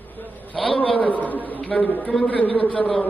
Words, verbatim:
చాలా బాధ. ఇట్లాంటి ముఖ్యమంత్రి ఎందుకు వచ్చాడు రావు?